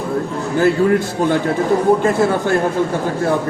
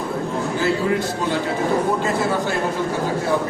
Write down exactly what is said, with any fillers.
नए यूनिट्स खोलना चाहते, तो वो कैसे रास्ता यहाँ से कर सकते हैं आप?